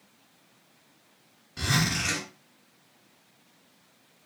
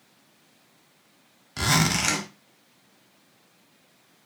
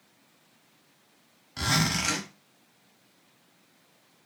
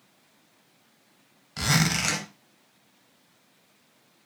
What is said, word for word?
(no speech)